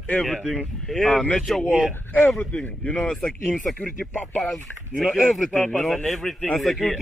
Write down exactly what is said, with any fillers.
everything, yeah. everything uh, nature walk, yeah. everything. You know, it's like in security purpose, you security know, everything. You know, and everything. And security